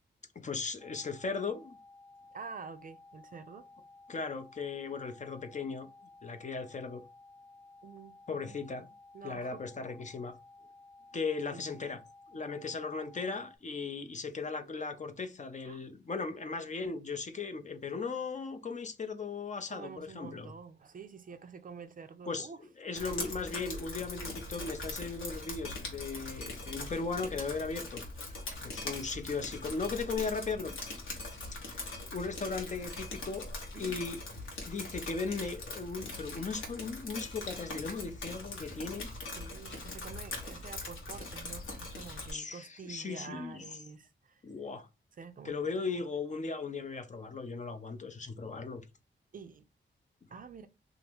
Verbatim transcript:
Pues es el cerdo, Ah, ok, el cerdo. claro que, bueno, el cerdo pequeño, la cría del cerdo, Mm, pobrecita, la no. verdad, pero está riquísima, que la haces entera. La metes al horno entera y, y se queda la, la corteza del... Bueno, más bien, yo sí que en, en Perú no coméis cerdo asado, por Comemos un ejemplo. montón. Sí, sí, sí, acá se come el cerdo. Pues Uf. es lo mi- más bien, últimamente en TikTok me están saliendo los vídeos de, de un peruano que debe haber abierto pues, un sitio así, como- no que de comida rápida, no, un restaurante típico y dice que vende un- pero unos, un- unos bocatas de lomo de cerdo que tienen. Sí, que se come, o sea, por cortes, ¿no? Se hace un montón. Sí, sí. Costillares. Guau. O sea, Que como lo veo y digo, un día, un día me voy a probarlo. Yo no lo aguanto eso sin probarlo. Y, ah, mira.